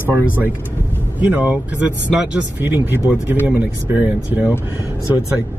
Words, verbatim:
as far as like, you know, because it's not just feeding people, it's giving them an experience, you know? So it's like